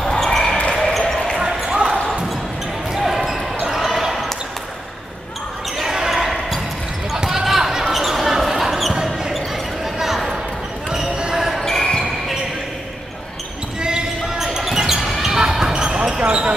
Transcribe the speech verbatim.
Go, go.